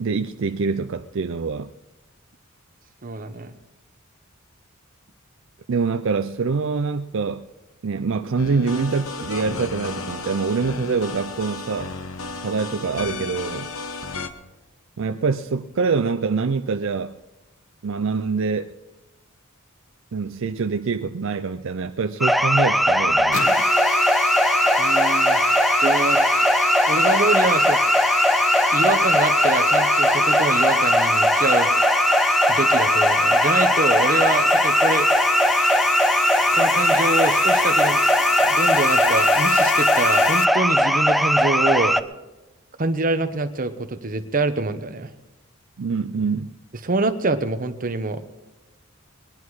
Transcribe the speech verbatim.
で生きていけるとかっていうのは、そうだね。でもだからそれもなんか、ね、まあ完全に自分たちでやりたくない時って、まあ、俺も例えば学校のさ、課題とかあるけど、まあ、やっぱりそっからでもなんか何かじゃあ学んで、うん成長できることないかみたいな、やっぱりそう考えるしかないよね。でも、俺のようにはそう違和感があったら、ちゃんとそことの違和感に向き合うべきだと思う。じゃないと、俺は、ちょっとこれ、この感情を少しだけどんどんなんか無視してったら、本当に自分の感情を感じられなくなっちゃうことって絶対あると思うんだよね。うんうん。でそうなっちゃうともう本当にも